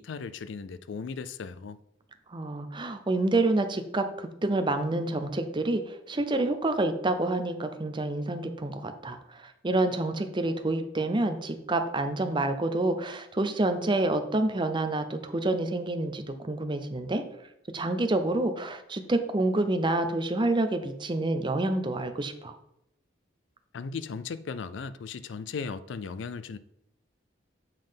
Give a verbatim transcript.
타를 줄이는 데 도움이 됐어요. 아, 어, 임대료나 집값 급등을 막는 정책들이 실제로 효과가 있다고 하니까 굉장히 인상 깊은 것 같아. 이런 정책들이 도입되면 집값 안정 말고도 도시 전체에 어떤 변화나 또 도전이 생기는지도 궁금해지는데, 또 장기적으로 주택 공급이나 도시 활력에 미치는 영향도 알고 싶어. 단기 정책 변화가 도시 전체에 어떤 영향을 주는